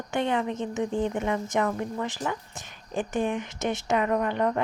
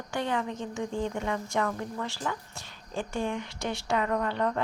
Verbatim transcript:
থেকে আমি কিন্তু দিয়ে দিলাম চাউমিন মশলা, এতে টেস্টটা আরও ভালো হবে।